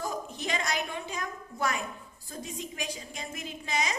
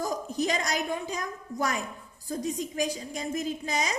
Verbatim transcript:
So here I don't have y. So this equation can be written as